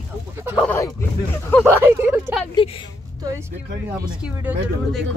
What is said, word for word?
भाई भाई जल्दी तो इसकी इसकी वीडियो जरूर देखो।